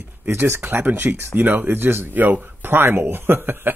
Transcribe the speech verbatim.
It's just clapping cheeks, you know, it's just, you know, primal.